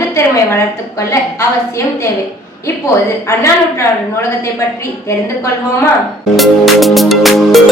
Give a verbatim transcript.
திறமை வளர்த்துக் கொள்ள அவசியம் தேவை. இப்போது அண்ணா நூற்றாண்டு நூலகத்தை பற்றி தெரிந்து கொள்வோமா?